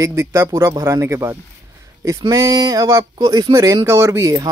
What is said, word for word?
एक दिखता है पूरा भराने के बाद। इसमें अब आपको इसमें रेन कवर भी है। हाँ